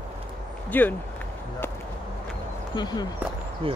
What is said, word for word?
Jun? Ja. Mhm. Ja.